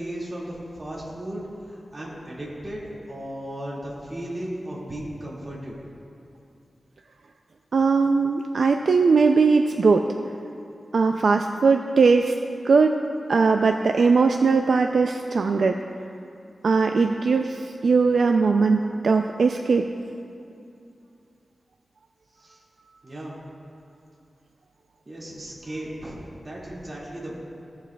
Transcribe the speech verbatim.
taste of the fast food, I'm addicted, or the feeling of being comforted. Um, I think maybe it's both. Uh, fast food tastes good, uh, but the emotional part is stronger. Uh, it gives you a moment of escape. Yeah, yes, escape. That's exactly the